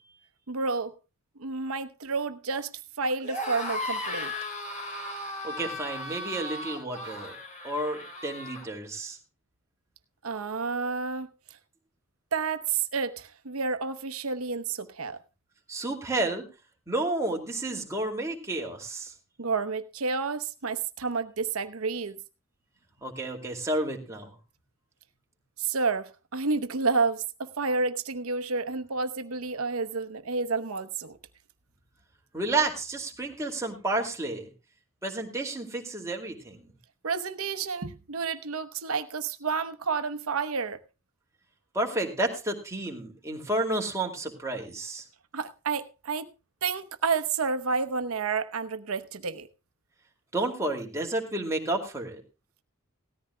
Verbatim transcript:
Bro, my throat just filed a formal complaint. Okay, fine. Maybe a little water or ten liters. Uh, that's it. We are officially in soup hell. Soup hell? No, this is gourmet chaos. Gourmet chaos? My stomach disagrees. Okay, okay, serve it now. Sir, I need gloves, a fire extinguisher, and possibly a hazel, hazel malt suit. Relax, just sprinkle some parsley. Presentation fixes everything. Presentation, dude, it looks like a swamp caught on fire. Perfect, that's the theme. Inferno Swamp Surprise. I, I, I think I'll survive on air and regret today. Don't worry, dessert will make up for it.